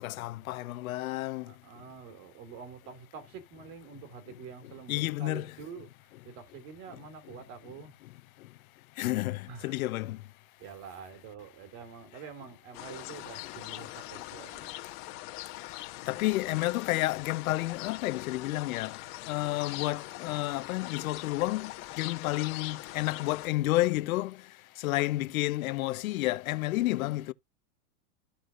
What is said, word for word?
Suka sampah emang bang. Ah, omong toksik maling untuk hatiku yang selembut. Iya bener. Ditoksikinnya mana kuat aku. Sedih ya bang. Yalah itu itu emang tapi emang M L itu tapi M L tuh kayak game paling apa ya bisa dibilang ya uh, buat uh, apa ngisi waktu luang, game paling enak buat enjoy gitu selain bikin emosi ya M L ini bang itu.